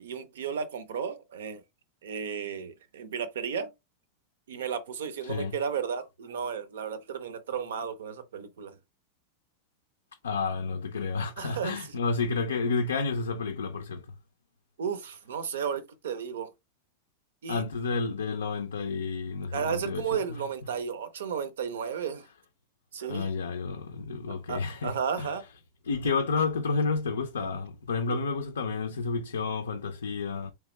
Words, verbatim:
y un tío la compró eh, eh, en piratería y me la puso diciéndome Sí. que era verdad. No, eh, la verdad terminé traumado con esa película. Ah, no te creo. Sí. No, sí, creo que... ¿De qué año es esa película, por cierto? Uf, no sé, ahorita te digo. Y Antes del, del noventa y... no sé, ha de ser como noventa y ocho. del noventa y ocho, noventa y nueve. Ah, Sí. ya, yo... yo- ok. Ah, ajá, ajá. ¿Y qué otro, qué otros géneros te gusta? Por ejemplo, a mí me gusta también ciencia ficción, fantasía.